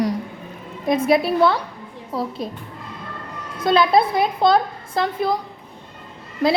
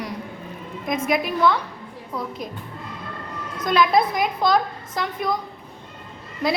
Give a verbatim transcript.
It's getting warm? Okay. So let us wait for some few